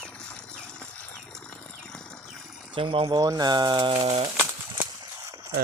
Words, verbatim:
ចឹងបងប្អូនអឺ